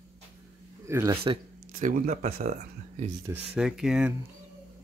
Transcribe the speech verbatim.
Es la seg segunda pasada. Is the second